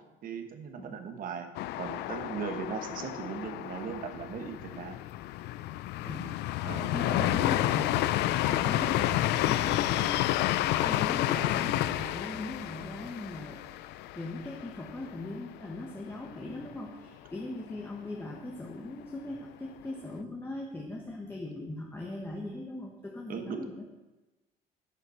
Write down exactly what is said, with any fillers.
Thì tất nhiên là vẫn ở nước ngoài, còn tất người Việt Nam sản xuất thì luôn luôn nó luôn đặt là made in Việt Nam. Những cái kỹ thuật đó hình như là nó sẽ giấu kỹ lắm đúng không? Kiểu như khi ông đi vào cái xưởng xuống cái cái, cái xưởng của nó ấy, thì nó sẽ không cho dùng điện thoại hay là cái gì đúng không? Tôi có nghe nói gì đó.